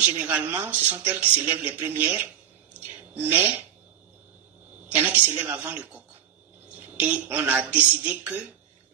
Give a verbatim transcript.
Généralement, ce sont elles qui se lèvent les premières, mais il y en a qui se lèvent avant le coq. Et on a décidé que